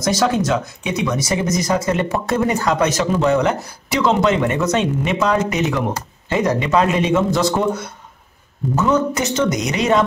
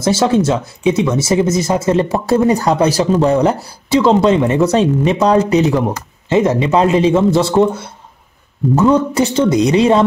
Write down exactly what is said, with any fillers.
चाहिँ सकिन्छ। यति भनिसकेपछि साथीहरुले पक्कै पनि थाहा पाइसक्नु भयो होला त्यो कम्पनी भनेको चाहिँ नेपाल टेलिकम हो है त। नेपाल टेलिकम जसको ग्रोथ त्यस्तो धेरै राम्रो